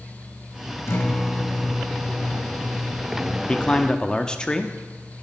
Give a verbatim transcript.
He climbed up a large tree.